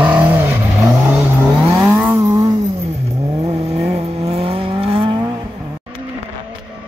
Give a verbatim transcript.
(no speech)